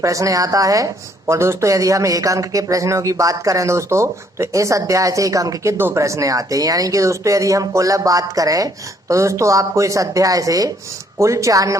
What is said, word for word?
प्रश्न आता है। और दोस्तों यदि हम एक अंक के प्रश्नों की बात करें दोस्तों तो इस अध्याय से एक अंक के दो प्रश्न आते हैं। यानी कि दोस्तों यदि हम कुल बात करें तो दोस्तों आपको इस अध्याय से कुल चार